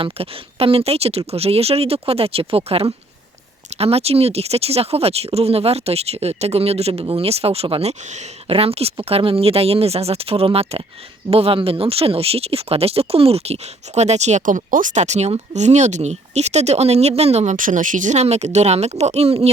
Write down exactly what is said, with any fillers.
Pamiętajcie tylko, że jeżeli dokładacie pokarm, a macie miód i chcecie zachować równowartość tego miodu, żeby był niesfałszowany, ramki z pokarmem nie dajemy za zatworomatę, bo Wam będą przenosić i wkładać do komórki. Wkładacie jaką ostatnią w miodni i wtedy one nie będą Wam przenosić z ramek do ramek, bo im nie